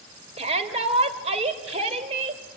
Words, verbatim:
ten dollars? Are you kidding me?